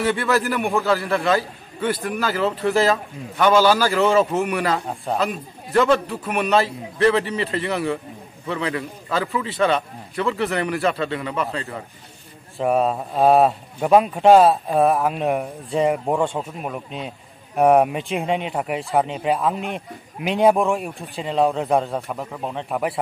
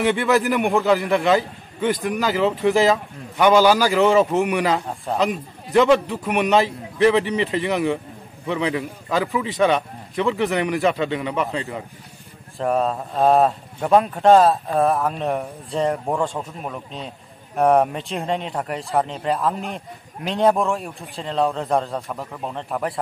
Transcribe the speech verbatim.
बेबायदिनो महर गाज्रिनि थाखाय गोसोथोनो नागिरबाबो थोजाया हाबा लानो नागिरबाबो रावखौबो मोना आं जोबोद दुखु मोननाय बेबायदि मेथाइजों आङो फोरमायदों आरो प्रडिउसारा जोबोद गोजोननाय मोनो जाथारदों होनना बाख्नायदों आरो गोबां खोथा आंनो जे बर' सावथुन मुलुगनि मिथिहोनायनि थाखाय सारनिफ्राय आंनि मिनिया बर' इउटुब चेनेलाव रोजा रोजा साबायखर बावनाय थाबाय।